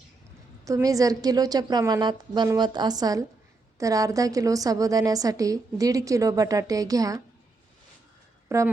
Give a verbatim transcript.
तुम्ही जर किलोच्या प्रमाणात बनवत असाल तर अर्धा किलो साबुदाण्यासाठी दीड किलो बटाटे घ्या. प्रम